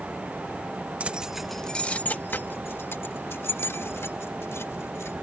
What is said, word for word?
(no speech)